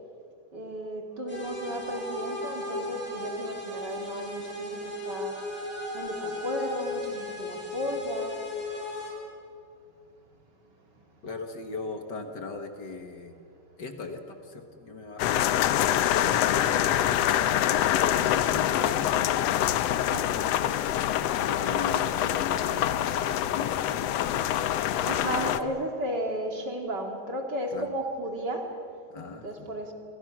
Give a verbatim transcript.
Eh, tuvimos una presidenta, entonces ya te imaginarás, no hay mucha gente que está en desacuerdo, mucha gente que no apoya. Claro, sí, yo estaba enterado de que ella todavía está, por cierto, yo me va Ah, es este Sheinbaum, creo que es como Claro. judía, Ah, entonces por sí. eso.